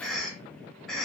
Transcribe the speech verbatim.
(no speech)